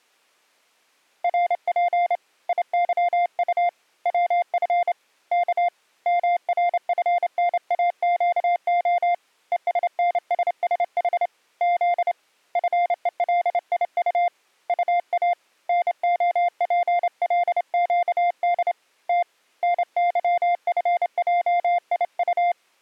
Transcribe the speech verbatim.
(no speech)